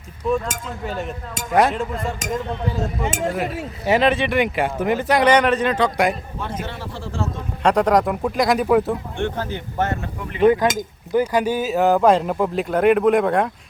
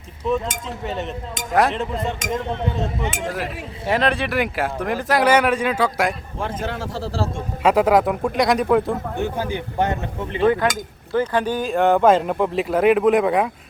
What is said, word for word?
Energy drink का तुम्ही बी चांगल्या एनर्जीने ठोकताय. हातात राहतो. कुठल्या खांदी पळतो? दुई खांदी बाहेरनं पब्लिक दुई खांदी दुई खांदी बाहेरनं पब्लिकला. रेड बुल आहे बघा.